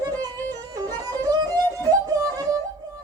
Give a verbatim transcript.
(no speech)